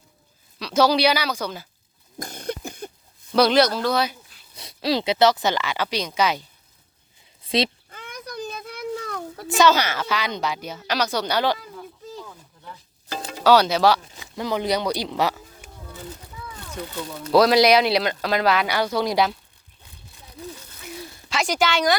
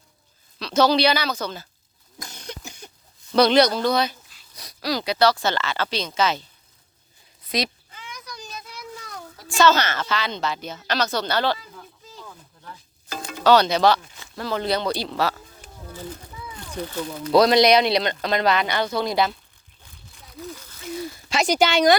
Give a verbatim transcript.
ทงเดียวนะมักสมนะเบิ่งเลือกมึงดูเฮ้ยอืมกระตอกสลัดเอาปิ้งไก่สิบเศร้าหาพันบาทเดียวเอามักสมเอารถอ่อนแต่บ่มันบ่เลี้ยงบ่อิ่มบ่โอ้ยมันแล้วนี่แหละมันมันหวานเอาทงนี่ดำไผสิจ่ายเงิน